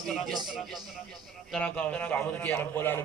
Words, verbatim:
তারা কামল কি রব্বুল আলামিন